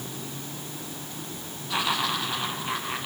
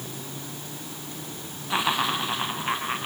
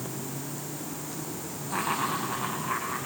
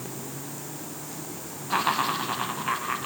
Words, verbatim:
(no speech)